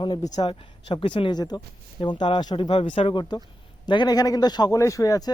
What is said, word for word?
ধরনের বিচার সব কিছু নিয়ে যেত এবং তারা সঠিকভাবে বিচারও করতো। দেখেন এখানে কিন্তু সকলেই শুয়ে আছে।